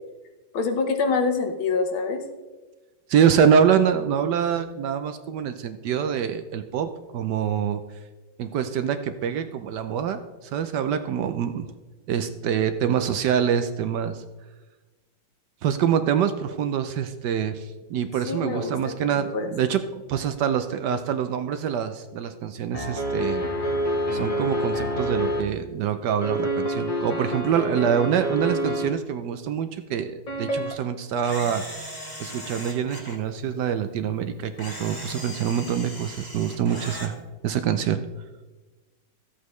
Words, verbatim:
Pues un poquito más de sentido, ¿sabes? Sí, o sea, no habla, na- no habla nada más como en el sentido de el pop, como en cuestión de que pegue como la moda, ¿sabes? Habla como mm, este, temas sociales, temas, pues como temas profundos, este, y por eso Sí, me me gusta más que gustan, nada. De pues. hecho, pues hasta los, te- hasta los nombres de las, de las canciones, este, son como conceptos de lo que, de lo que va a hablar la canción. Como por ejemplo, la, una, una de las canciones que me gusta mucho, que de hecho justamente estaba escuchando ayer en el gimnasio, es la de Latinoamérica, y como que me puso a pensar un montón de cosas. Me gusta mucho esa, esa canción.